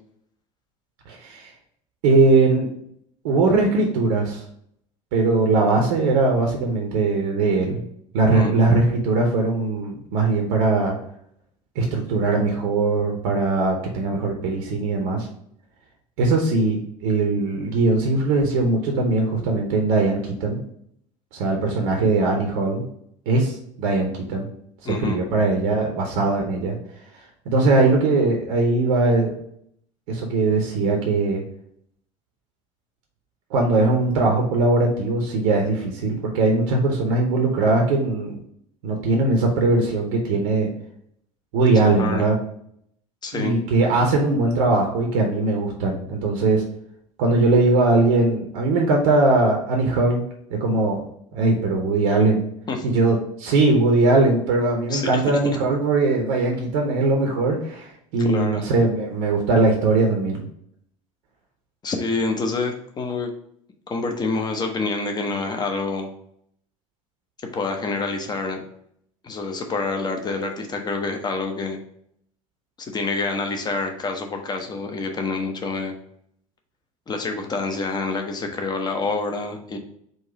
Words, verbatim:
Eh, hubo reescrituras, pero la base era básicamente de él. La re- Mm, las reescrituras fueron más bien para estructurar mejor, para que tenga mejor pacing y demás. Eso sí, el guión se influenció mucho también justamente en Diane Keaton. O sea, el personaje de Annie Hall es Diane Keaton. Se ujú. escribió para ella, basada en ella. Entonces ahí lo que, ahí va eso que decía que cuando es un trabajo colaborativo sí ya es difícil, porque hay muchas personas involucradas que n- no tienen esa preversión que tiene Woody Allen, Claro, ¿verdad? sí. Y que hacen un buen trabajo y que a mí me gustan. Entonces, cuando yo le digo a alguien, a mí me encanta Annie Hall, es como, hey, pero Woody Allen. Y yo, sí, Woody Allen, pero a mí me Sí, encanta Annie Hall porque Diane Keaton es lo mejor. Y no claro. sé, me, me gusta la historia también. Sí, entonces como que convertimos esa opinión de que no es algo que pueda generalizar, eso de separar el arte del artista, creo que es algo que se tiene que analizar caso por caso y depende mucho de las circunstancias en las que se creó la obra y